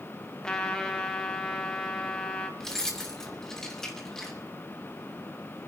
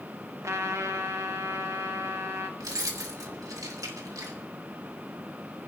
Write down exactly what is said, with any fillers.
(no speech)